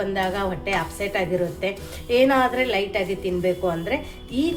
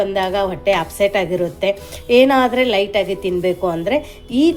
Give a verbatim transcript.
ಬಂದಾಗ ಹೊಟ್ಟೆ ಅಪ್ಸೆಟ್ ಆಗಿರುತ್ತೆ, ಏನಾದರೆ ಲೈಟಾಗಿ ತಿನ್ನಬೇಕು ಅಂದರೆ ಈ